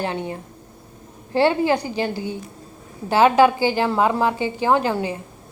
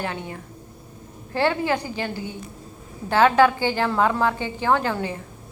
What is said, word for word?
ਜਾਣੀ ਆ। ਫਿਰ ਵੀ ਅਸੀਂ ਜ਼ਿੰਦਗੀ ਡਰ ਡਰ ਕੇ ਜਾਂ ਮਰ ਮਰ ਕੇ ਕਿਉਂ ਜਿਉਂਦੇ ਆ।